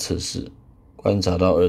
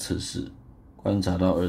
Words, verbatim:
测试观察到二